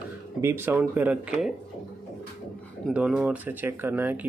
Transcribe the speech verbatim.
beep sound पे रख के दोनों ओर से चेक करना है कि